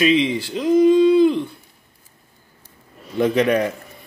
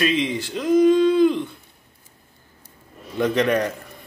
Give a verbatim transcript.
Cheese. Ooh. Look at that.